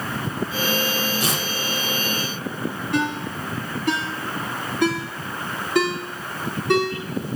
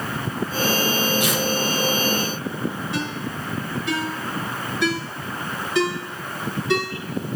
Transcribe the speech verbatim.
(no speech)